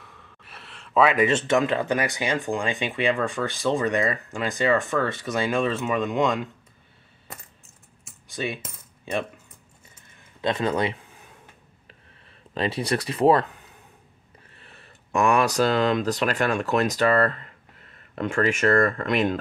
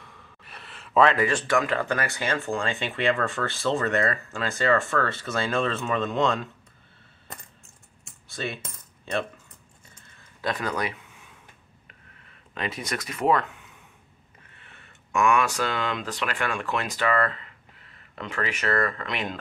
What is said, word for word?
Alright, I just dumped out the next handful, and I think we have our first silver there. And I say our first, because I know there's more than one. See? Yep. Definitely. nineteen sixty-four. Awesome. This one I found on the Coinstar. I'm pretty sure. I mean...